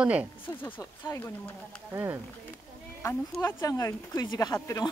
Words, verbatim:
ね。そうそうそう、最後にもらった。うん。あのフワちゃんが食い地が張ってるもん。